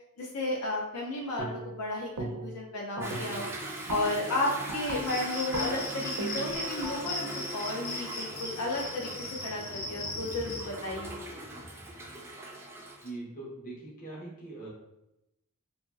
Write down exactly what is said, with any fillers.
जिससे अ, फैमिली में वालों को बड़ा ही कन्फ्यूज़न पैदा हो गया हो और आपके वैल्यू अलग तरीके से हो, लेकिन लोगों ने कुछ और ही बिल्कुल अलग तरीके से खड़ा कर दिया, तो ज़रूर बताइए? जी, तो देखिए क्या है कि अ